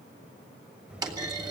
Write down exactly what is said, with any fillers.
(no speech)